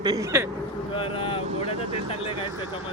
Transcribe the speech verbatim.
ठीक आहे. तर घोड्याचं तेल टाकलंय काय त्याच्यामध्ये.